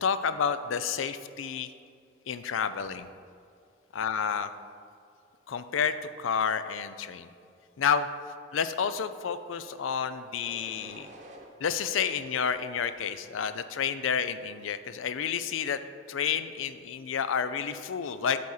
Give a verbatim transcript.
talk about the safety in traveling uh, compared to car and train. Now, let's also focus on the, let's just say in your in your case, uh, the train there in India, because I really see that train in India are really full. Like